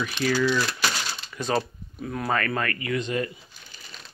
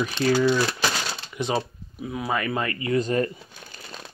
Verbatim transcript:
here because I'll might might use it.